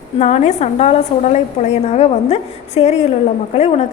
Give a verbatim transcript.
நானே சண்டாள சுடலை புலையனாக வந்து சேரியில் உள்ள மக்களை உனக்கு